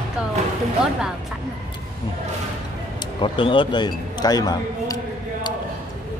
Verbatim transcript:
Còn tương ớt vào sẵn rồi. Ừ. Có tương ớt đây, cay mà.